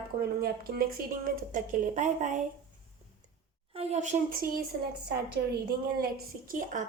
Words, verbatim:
आपको मिलूंगी आपकी नेक्स्ट रीडिंग में। तब तक के लिए bye bye. Hi option three, so let's start your reading and let's see कि आप